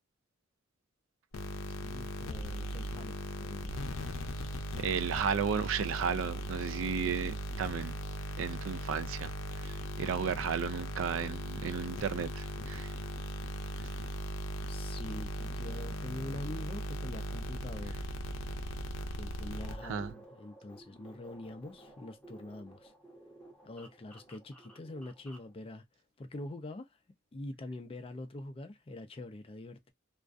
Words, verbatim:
El Halo, bueno, ush, el Halo, no sé si eh, también en tu infancia ir a jugar Halo nunca en, en un internet. Sí, yo tenía un amigo que tenía computador, él tenía Ajá. Halo, entonces nos reuníamos y nos turnábamos. Oh, claro, es que de chiquitos era una chimba ver a, porque no jugaba y también ver al otro jugar era chévere, era divertido.